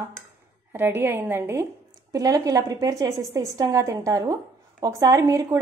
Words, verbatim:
Ready అయిందండి. పిల్లలకి ఇలా ప్రిపేర్ చేసిస్తే ఇష్టంగా తింటారు. ఒకసారి మీరు కూడా